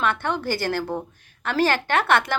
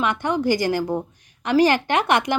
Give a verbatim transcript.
মাথাও ভেজে নেব। আমি একটা কাতলা